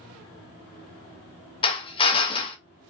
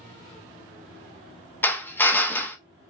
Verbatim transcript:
(no speech)